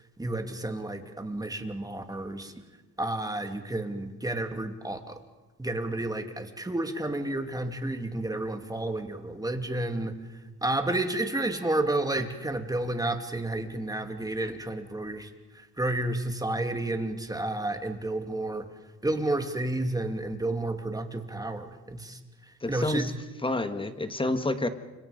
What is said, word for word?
You had to send like a mission to Mars. Uh, you can get every all, get everybody like as tourists coming to your country. You can get everyone following your religion. Uh, but it's it's really just more about like kind of building up, seeing how you can navigate it, and trying to grow your grow your society and uh, and build more build more cities and and build more productive power. It's you That know it's sounds just fun. It sounds like a